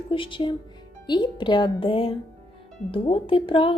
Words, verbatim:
кущем і пряде. Доти прагла